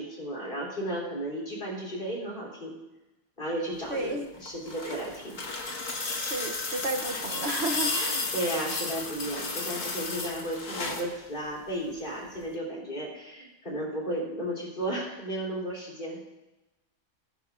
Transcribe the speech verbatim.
听了，然后听了可能一句半句觉得哎很好听，然后又去找实际的歌来听。是时代不同了。对呀、啊，时代不一样。就像之前听到会看看歌词啊，背一下，现在就感觉可能不会那么去做，没有那么多时间。